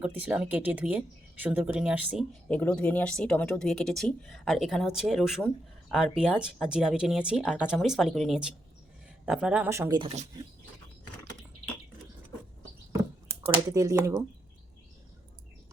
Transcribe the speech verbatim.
করতেছিল আমি কেটে ধুয়ে সুন্দর করে নিয়ে আসছি, এগুলো ধুয়ে নিয়ে আসছি, টমেটো ধুয়ে কেটেছি। আর এখানে হচ্ছে রসুন আর পেঁয়াজ আর জিরা বেটে নিয়েছি, আর কাঁচামরিচ ফালি করে নিয়েছি। তা আপনারা আমার সঙ্গেই থাকেন। কড়াইতে তেল দিয়ে নেব।